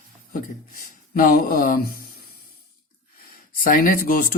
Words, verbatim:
Okay, now um, sin h goes to